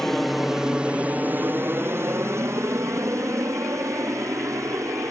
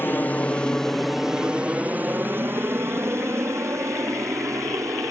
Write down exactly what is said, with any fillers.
(no speech)